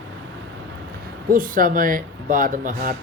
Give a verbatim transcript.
कुछ समय बाद महात्मा